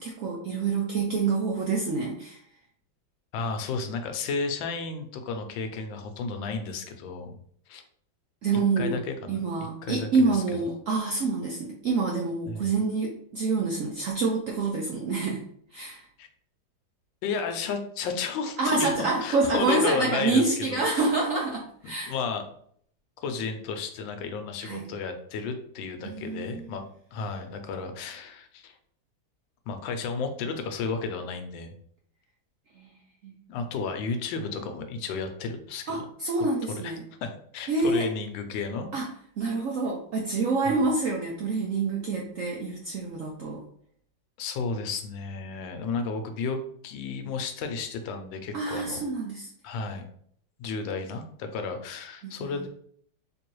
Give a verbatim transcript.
結構いろいろ経験が豊富ですね。ああ、そうです。なんか正社員とかの経験がほとんどないんですけど、でも一回だもうけかな。一今、い、回だけで今もう、すけど。ああ、そうなんですね。今はでももう個うん。人事業主の社長ってことですもんね。いや、社、社長っああ、社長、ていうあ、ご、あ、ほどごめんなさい。なんかではないで認識が すけど、まあ、個人としてなんかいろんな仕はい。事をやってるっていうだけで、ええ、まあ、はい。だから、まあ会社を持ってるとかそういうわけではないんで、あとは YouTube とかも一応やってるんですけあ、ど、そうなんでトトレ、すね。トレーええ、ニング系の。あ、なるほど。あ、需要ありまうん。すよね。トレーニング系って YouTube だと。そうですね。でもなんか僕病気もしたりしてたんで、結構ああ、そうあの、なんですね。はい。重大な。だから、それうん